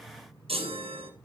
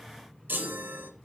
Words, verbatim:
(no speech)